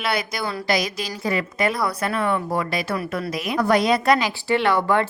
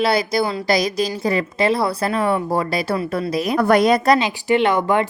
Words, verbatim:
లో అయితే ఉంటాయి. దీనికి రెప్టైల్ హౌస్ అని బోర్డు అయితే ఉంటుంది. అయ్యాక నెక్స్ట్ లవ్ బర్డ్స్